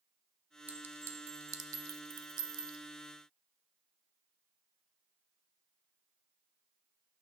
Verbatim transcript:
(no speech)